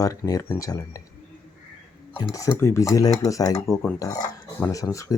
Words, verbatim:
వారికి నేర్పించాలండి. ఎంతసేపు ఈ బిజీ లైఫ్లో సాగిపోకుండా మన సంస్కృతి